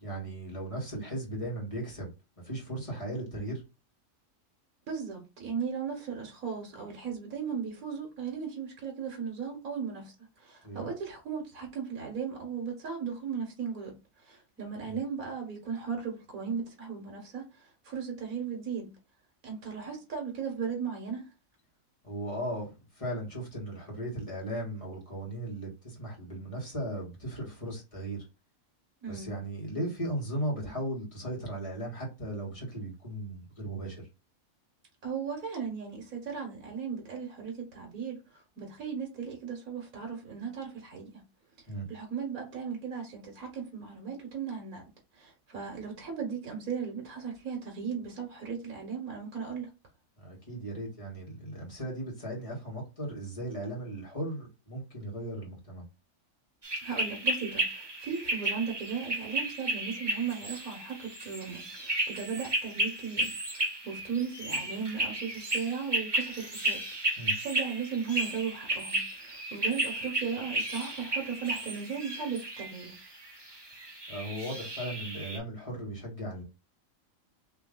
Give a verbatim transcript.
يعني لو نفس الحزب دايما بيكسب مفيش فرصة حقيقية للتغيير؟ بالضبط، يعني لو نفس الأشخاص أو الحزب دايمًا بيفوزوا غالبًا في مشكلة كده في النظام أو المنافسة، ايوه. أوقات الحكومة بتتحكم في الإعلام أو بتصعب دخول منافسين جدد، لما مم. الإعلام بقى بيكون حر والقوانين بتسمح بالمنافسة فرص التغيير بتزيد، أنت لاحظت ده قبل كده في بلاد معينة؟ هو اه فعلا شفت ان حرية الاعلام او القوانين اللي بتسمح بالمنافسة بتفرق في فرص التغيير. بس إمم. يعني ليه في انظمة بتحاول تسيطر على الاعلام حتى لو بشكل بيكون غير مباشر؟ هو فعلًا يعني السيطرة على الإعلام بتقلل حرية التعبير وبتخلي الناس تلاقي كده صعوبة في تعرف إنها تعرف الحقيقة. مم. الحكومات بقى بتعمل كده عشان تتحكم في المعلومات وتمنع النقد، فلو تحب اديك امثله لبيت حصل فيها تغيير بسبب حريه الاعلام انا ممكن اقولك. اكيد يا ريت، يعني ال- الامثلة دي بتساعدني افهم اكتر ازاي الاعلام الحر ممكن يغير المجتمع. هقولك بسيطه، في في بولندا كده الاعلام ساعد الناس ان هم يعرفوا عن حركه التضامن وده بدا تغيير كبير، وفي تونس الاعلام لقى صوت الشارع وكشف الفساد مم. شجع الناس ان هم يطالبوا بحقهم، وفي جنوب افريقيا بقى الصحافه الحره فتحت النظام وساعدت في التغيير. آه، هو واضح فعلا ان الاعلام الحر بيشجع